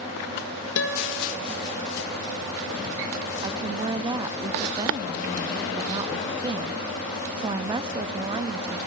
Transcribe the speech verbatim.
I can wear that with a veil on my head without a sting, so I left her to lie with her